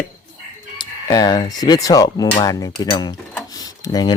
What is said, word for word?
เอ่อสิบเอ็ดชอบเมื่อวานนี่พี่น้องในเงิน